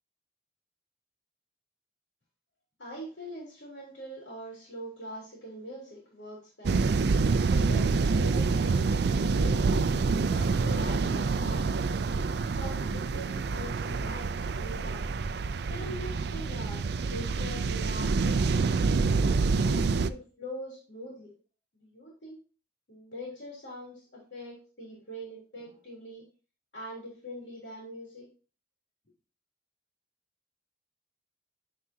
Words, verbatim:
I feel instrumental or slow classical music works better it flows smoothly. Do you think nature sounds affects the brain effectively and differently than music?